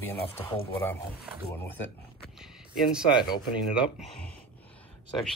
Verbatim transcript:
be enough to hold what I'm doing with it. Inside, opening it up, it's actually